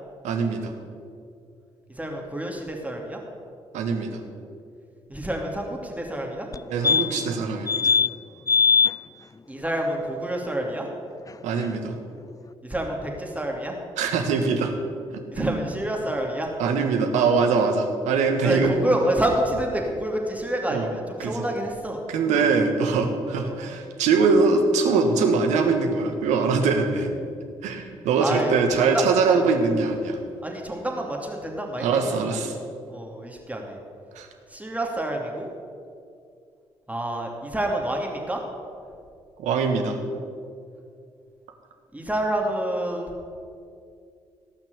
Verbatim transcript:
아닙니다. 이 사람은 고려시대 사람이야? 아닙니다. 이 사람은 삼국시대 사람이야? 네, 삼국시대 사람입니다. 이 사람은 고구려 사람이야? 아닙니다. 이 사람은 백제 사람이야? 아닙니다. 이 사람은 신라 사람이야? 아닙니다. 아 맞아 맞아. 아니 근데 아니, 이거 고구려 삼국시대인데 고구려 백제 신라가 아니야. 좀 평온하긴 했어. 근데 어, 질문에서 처음 엄청 많이 하고 있는 거야. 이거 알아야 돼. 너가 절대 잘 찾아가고 있는 게 아니야. 아니 정답만 맞추면 된단 말이야. 알았어 알았어. 어 쉽게 안 해. 신라 사람이고 아 이 사람은 왕입니까? 왕입니다. 이 사람은